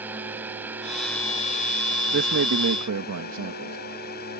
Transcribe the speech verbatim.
This may be made clear by examples.